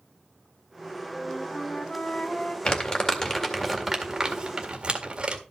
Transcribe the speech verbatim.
(no speech)